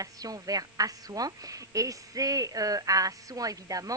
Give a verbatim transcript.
vers Assouan, et c'est euh, à Assouan évidemment